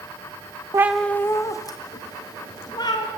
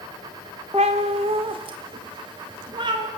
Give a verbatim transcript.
(no speech)